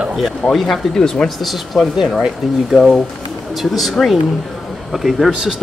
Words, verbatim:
Yeah. All you have to do is once this is plugged in, right, then you go to the screen. Okay, their system